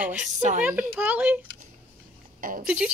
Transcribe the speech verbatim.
Oh, son. What happened, Polly? Oh, Did you